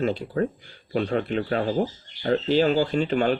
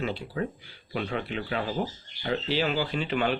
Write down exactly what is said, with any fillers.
এনেকৈ কৰি পোন্ধৰ কিলোগ্ৰাম হ'ব আৰু এই অংকখিনি তোমালোকে